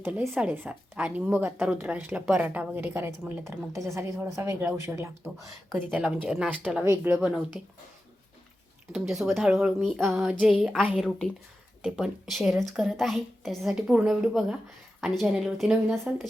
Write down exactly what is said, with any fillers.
लय साडेसात. आणि मग आता रुद्रांशला पराठा वगैरे करायचं म्हटलं तर मग त्याच्यासाठी थोडासा वेगळा उशीर लागतो. कधी त्याला म्हणजे नाश्त्याला वेगळं बनवते. तुमच्यासोबत हळूहळू मी जे आहे रुटीन ते पण शेअरच करत आहे. त्याच्यासाठी पूर्ण व्हिडिओ बघा. आणि चॅनलवरती नवीन असाल तर